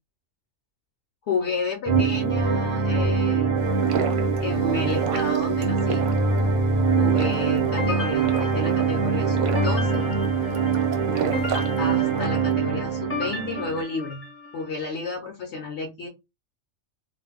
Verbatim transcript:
Jugué de pequeña eh, en el estado donde nací. Jugué categoría, desde la categoría sub doce hasta la categoría sub veinte y luego libre. Jugué la liga profesional de aquí